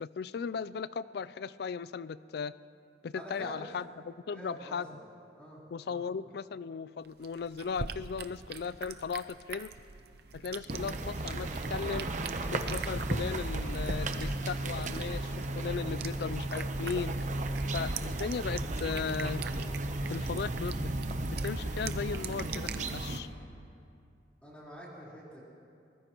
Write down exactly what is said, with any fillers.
بس مش لازم بقى زبالة كبر حاجة شوية، مثلا بت على بتتريق على فعل حد أو مثلا، بتضرب حد مثلا اه. وصوروك مثلا وفض... ونزلوها على الفيس بقى والناس كلها فاهم طلعت ترند، هتلاقي الناس كلها في مصر عمالة تتكلم، شوف مثلا فلان اللي بيستقوى على الناس، شوف فلان اللي بيضرب مش عارف مين. فالدنيا بقت آه، في الفضايح بتمشي فيها زي النار كده، متبقاش انا معاك في الحته دي.